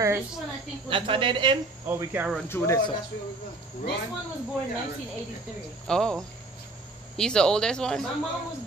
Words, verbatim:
This one I think was That's a dead end? Or we can run through oh, this one? That's where we're going. This one was born in nineteen eighty-three. Oh. He's the oldest one? My mom was